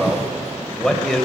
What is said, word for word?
What is